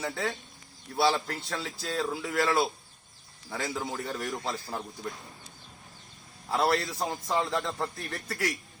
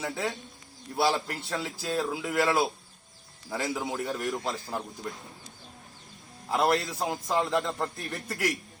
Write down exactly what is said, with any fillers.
అంటే ఇవాళ పెన్షన్లు ఇచ్చే రెండు వేలలో నరేంద్ర మోడీ గారు వెయ్యి రూపాయలు ఇస్తున్నారు గుర్తుపెట్టుకుని. అరవై ఐదు సంవత్సరాలు దాటిన ప్రతి వ్యక్తికి